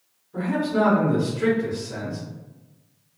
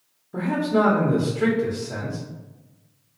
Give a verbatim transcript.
Perhaps not in the strictest sense.